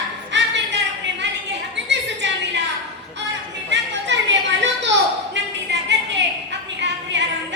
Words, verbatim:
आखिरकार अपने मालिक के हकीकी सजा मिला और अपने नाक को चढ़ने वालों को नंगीदा करके अपनी आखिरी आराम